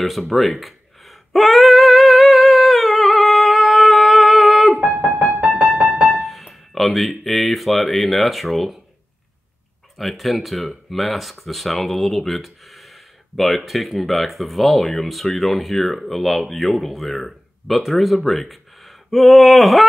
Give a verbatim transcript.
There's a break. On the A flat A natural, I tend to mask the sound a little bit by taking back the volume so you don't hear a loud yodel there. But there is a break.